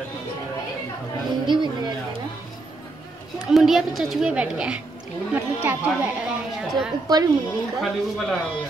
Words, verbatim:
मुंडी भी नहीं है ना, मुंडिया पे चचुए बैठ गए, मतलब चाचू बैठ गए हैं, तो ऊपर भी मुंडी का